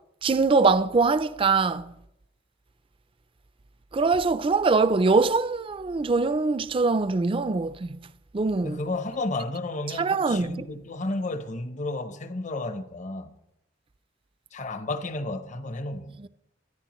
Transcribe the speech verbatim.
짐도 많고 하니까. 그래서 그런 게 나을 것 같아. 여성 전용 주차장은 좀 이상한 것 같아. 근데 너무 그거 한 번 만들어 놓으면 또 차량하는 느낌? 지우고 또 하는 거에 돈 들어가고 세금 들어가니까 잘 안 바뀌는 것 같아. 한 번 해놓으면.